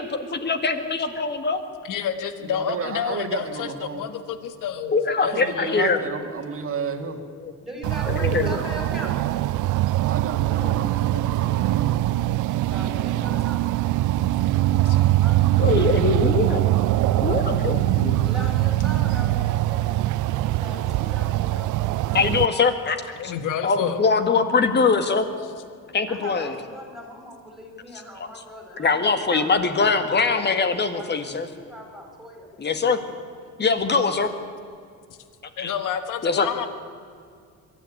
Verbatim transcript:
Put, put your cat on your phone, bro. Yeah, just don't open the door and don't touch the motherfucking stove. I'm leaving right here. I'm leaving right here. Do you got work to go downtown? How you doing, sir? I'm doing pretty good, sir. Can't complain. I got one for you. Might be ground. Ground may have another one for you, sir. Yes, sir. You have a good one, sir. Yes, sir.